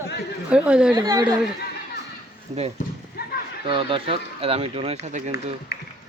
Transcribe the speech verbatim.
তো দর্শক আমি টুনের সাথে কিন্তু